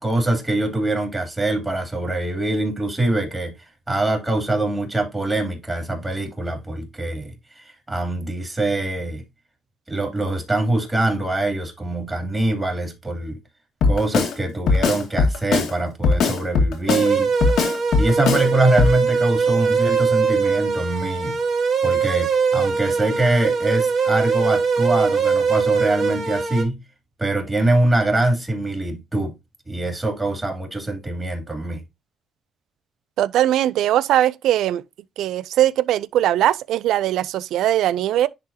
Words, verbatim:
cosas que ellos tuvieron que hacer para sobrevivir, inclusive que ha causado mucha polémica esa película porque am, dice, lo, los están juzgando a ellos como caníbales por cosas que tuvieron que hacer para poder sobrevivir. Y esa película realmente causó un cierto sentimiento en mí, porque aunque sé que es algo actuado, que no pasó realmente así, pero tiene una gran similitud y eso causa mucho sentimiento en mí. Totalmente. Vos sabés que, que sé de qué película hablas, es la de La Sociedad de la Nieve.